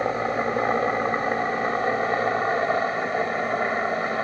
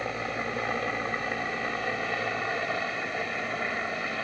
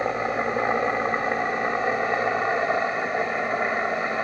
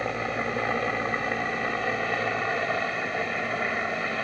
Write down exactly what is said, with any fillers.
(no speech)